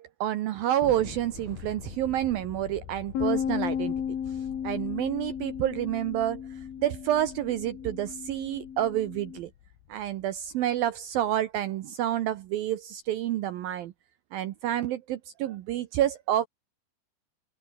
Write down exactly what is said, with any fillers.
on how oceans influence human memory and personal identity. And many people remember their first visit to the sea uh, vividly, and the smell of salt and sound of waves stay in the mind. And family trips to beaches of